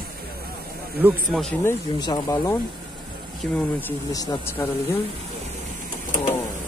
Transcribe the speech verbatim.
Luks mashina, yumshoq ballon, ikki ming o'ninchi yilda ishlab chiqarilgan.